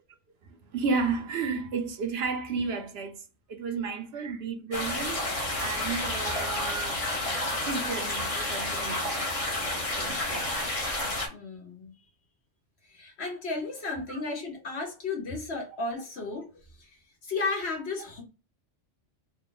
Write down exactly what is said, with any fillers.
Yeah, it's it had three websites. It was Mindful, Beat Building, and uh, Synchronomy. What I think. Hmm. And tell me something, I should ask you this al- also. See, I have this